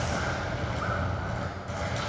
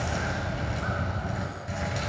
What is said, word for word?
(no speech)